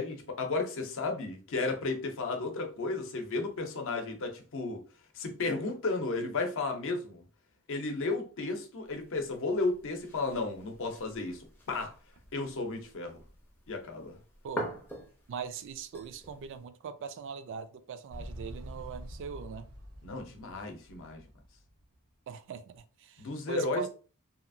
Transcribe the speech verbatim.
E, tipo, agora que você sabe que era pra ele ter falado outra coisa, você vê no personagem, tá, tipo, se perguntando, ele vai falar mesmo? Ele lê o texto, ele pensa, vou ler o texto e fala, não, não posso fazer isso. Pá, eu sou o Homem de Ferro. E acaba. Pô, mas isso, isso combina muito com a personalidade do personagem dele no M C U, né? Não, demais, demais, demais. Dos Pois, heróis...